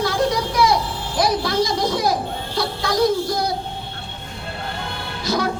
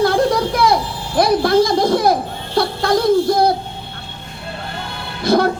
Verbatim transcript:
নারীদেরকে এই বাংলাদেশে তৎকালীন যে সরকার